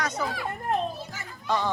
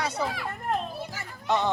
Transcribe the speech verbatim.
Aso. Oo.